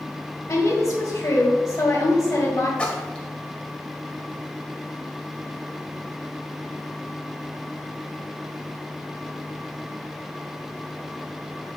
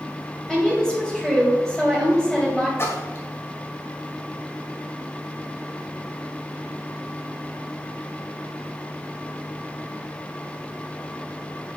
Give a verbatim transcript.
I knew this was true, so I only said it lightly.